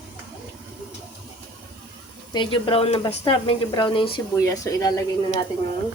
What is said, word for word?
Medyo brown na basta. Medyo brown na yung sibuyas. So, ilalagay na natin yung